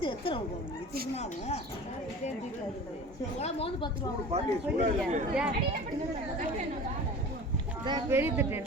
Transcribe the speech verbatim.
பெரிய